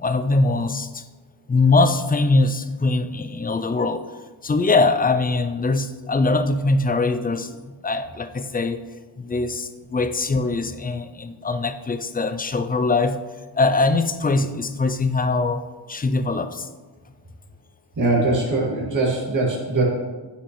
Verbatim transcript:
one of the most most famous queen in, in all the world. So yeah, I mean, there's a lot of documentaries. There's like, like I say, this great series in, in on Netflix that show her life, uh, and it's crazy. It's crazy how she develops. Yeah, that's good. That's that's that